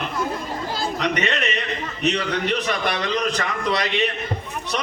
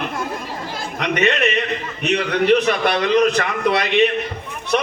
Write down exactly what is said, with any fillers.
ಅಂತ ಹೇಳಿ ಇವತ್ತಿನ ದಿವಸ ತಾವೆಲ್ಲರೂ ಶಾಂತವಾಗಿ